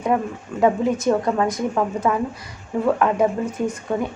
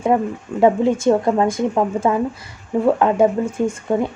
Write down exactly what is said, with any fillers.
డబ్బులు ఇచ్చి ఒక మనిషిని పంపుతాను. నువ్వు ఆ డబ్బులు తీసుకొని